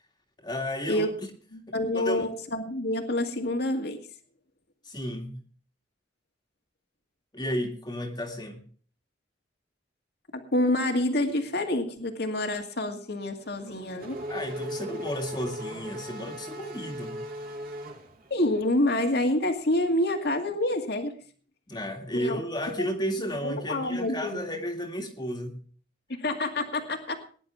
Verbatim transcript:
Aí E eu eu, quando ando eu, sozinha pela segunda vez. sim. E aí, como é que tá sendo? Com o marido é diferente do que morar sozinha, sozinha, né? Ah, então você não mora sozinha, você mora com seu marido. Sim, mas ainda assim é minha casa, minhas regras. Ah, Não, eu aqui não tem isso não. Aqui não é falo minha muito. casa, regras da minha esposa.